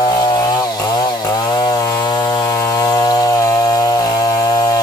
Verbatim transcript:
(no speech)